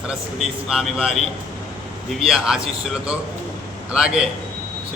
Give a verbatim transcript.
సరస్వతి స్వామి వారి దివ్య ఆశీస్సులతో అలాగే